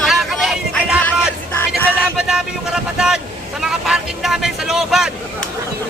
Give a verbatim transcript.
Kaya kami ay nagkalaban. Pinagalaban namin yung karapatan sa mga parking namin sa looban.